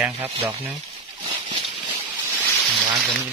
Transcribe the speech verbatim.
แดงครับดอกนึงวางกัน